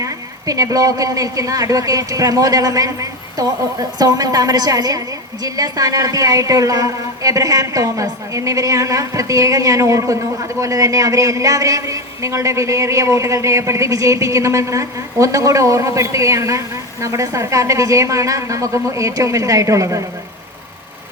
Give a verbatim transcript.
പിന്നെ ബ്ലോക്കിൽ നിൽക്കുന്ന അഡ്വക്കേറ്റ് പ്രമോദ് എളമൻ, സോമൻ താമരശാലി, ജില്ലാ സ്ഥാനാർത്ഥിയായിട്ടുള്ള എബ്രഹാം തോമസ് എന്നിവരെയാണ് പ്രത്യേകം ഞാൻ ഓർക്കുന്നു. അതുപോലെ തന്നെ അവരെ എല്ലാവരെയും നിങ്ങളുടെ വിലയേറിയ വോട്ടുകൾ രേഖപ്പെടുത്തി വിജയിപ്പിക്കണമെന്ന് ഒന്നും കൂടെ ഓർമ്മപ്പെടുത്തുകയാണ്. നമ്മുടെ സർക്കാരിന്റെ വിജയമാണ് നമുക്ക് ഏറ്റവും വലുതായിട്ടുള്ളത്.